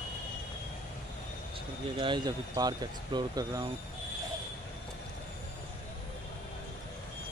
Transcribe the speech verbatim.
चलिए गाइस, अभी park explore कर रहा हूँ।